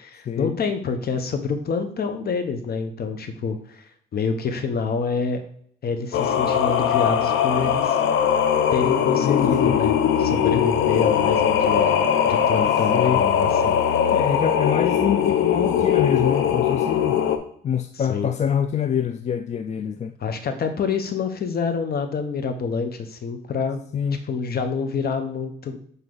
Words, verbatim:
Não Sim. tem, porque é sobre o plantão deles, né? Então, tipo, meio que final é eles se sentindo aliviados por eles terem conseguido, né? Sobreviver a mais um dia de plantão e, assim, É, é mais um tipo uma rotina mesmo, né? Como se fosse mos- pa- sim. passando a rotina deles, o dia a dia deles, né? Acho que até por isso não fizeram nada mirabolante, assim, pra, Sim. tipo, já não virar muito